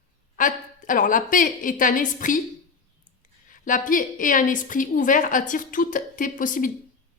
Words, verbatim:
Alors, la paix est un esprit. La paix et un esprit ouvert attirent toutes tes possibilités.